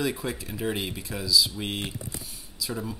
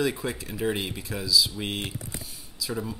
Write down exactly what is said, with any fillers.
really quick and dirty because we sort of